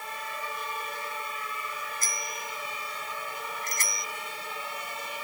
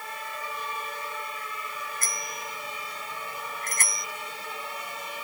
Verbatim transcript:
(no speech)